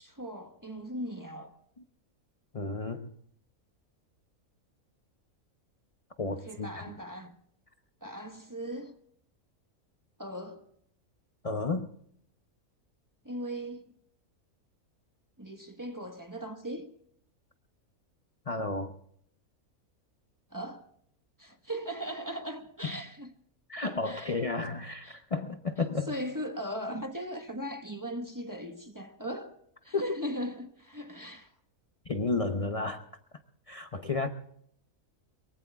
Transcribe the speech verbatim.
错，因为我是鸟。嗯，驼 OK，答案答案答案是鹅，鹅，因为你随便给我讲一个东西，Hello，鹅，OK 啊，所以是鹅，它就是好像疑问句的语气这样，鹅。挺冷的啦。OK 啦，